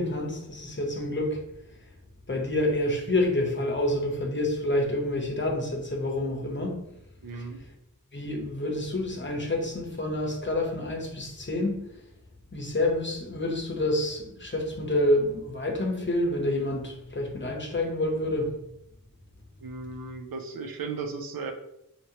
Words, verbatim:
kannst. Das ist ja zum Glück bei dir eher schwierig der Fall, außer du verlierst vielleicht irgendwelche Datensätze, warum auch immer. Mhm. Wie würdest du das einschätzen von einer Skala von eins bis zehn? Wie sehr würdest du das Geschäftsmodell weiterempfehlen, wenn da jemand vielleicht mit einsteigen wollen würde? Das, ich finde, das ist